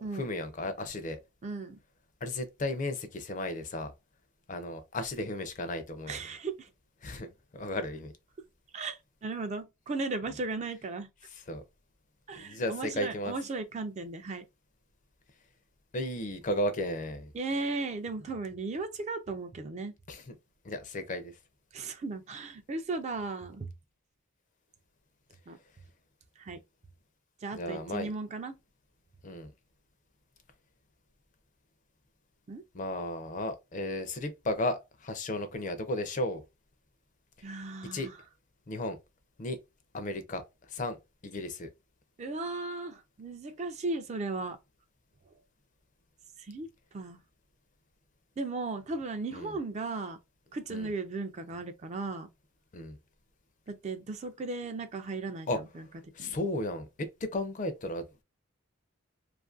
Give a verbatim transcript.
踏むやんか、足で、うん、あれ絶対面積狭いでさ、あの足で踏むしかないと思うよわかる意味。なるほど、こねる場所がないから。そう。じゃあ正解いきます。面白い観点で、はい。はい、香川県。イエーイ。でも多分理由は違うと思うけどね。いや、正解です。嘘だ。嘘だ。あ、はい。じゃああといち、に問かな。うん。まあ、えー、スリッパが発祥の国はどこでしょう。いち、日本。に、アメリカ。さん、イギリス。うわー、難しい、それは。スリッパ。でも、多分日本が靴脱ぐ文化があるから、うん、だって土足で中入らないじゃん、文化的に。そうやん。えって考えたら、